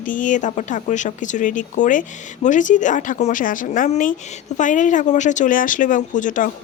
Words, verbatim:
দিয়ে তারপর ঠাকুরের সব কিছু রেডি করে বসেছি। আর ঠাকুরমশাই আসার নাম নেই। তো ফাইনালি ঠাকুরমশাই চলে আসলো এবং পুজোটা